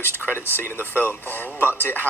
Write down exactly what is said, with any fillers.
post-credits scene in the film, oh. but it has